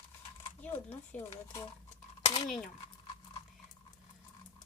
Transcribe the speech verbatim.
Є одна фіолетова. Ні-ні-ні.